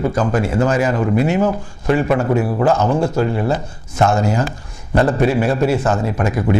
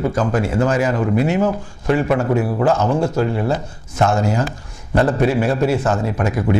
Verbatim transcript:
company இந்த மாதிரியான ஒரு மினிமம் தொழில் பண்ணக்கூடியவங்க கூட அவங்க தொழில்களில் சாதனையாக நல்ல பெரிய மிகப்பெரிய சாதனை படைக்கக்கூடிய